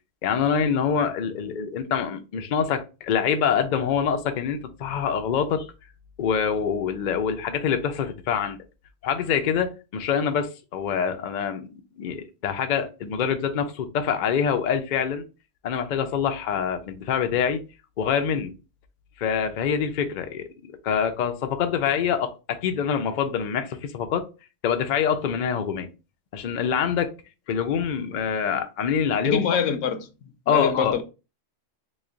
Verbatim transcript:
يعني انا رايي ان هو ال... ال... انت م- مش ناقصك لعيبه قد ما هو ناقصك ان انت تصحح اغلاطك و... وال... والحاجات اللي بتحصل في الدفاع عندك. وحاجه زي كده مش رايي انا بس، هو انا ي- ده حاجه المدرب ذات نفسه اتفق عليها وقال فعلا انا محتاج اصلح آه، من الدفاع بتاعي واغير منه. ف... فهي دي الفكره. ك... كصفقات دفاعيه أك- اكيد انا لما افضل لما يحصل فيه صفقات تبقى دفاعيه اكتر منها هجوميه، عشان اللي عندك في الهجوم آه، عاملين اللي تجيب عليهم. مهاجم برضه، اه مهاجم برضه. اه